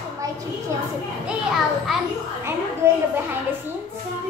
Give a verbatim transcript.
To my YouTube channel. Today I'll, I'm I'm doing the behind the scenes.